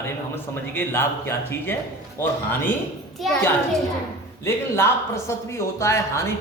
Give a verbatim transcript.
बारे में हम समझ गए लाभ क्या चीज है और हानि क्या चीज है। लेकिन लाभ प्रतिशत भी होता है, हानि